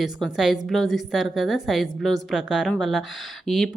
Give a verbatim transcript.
చేసుకొని size blouse ఇస్తారు కదా, సైజ్ బ్లౌజ్ ప్రకారం వాళ్ళ ఈ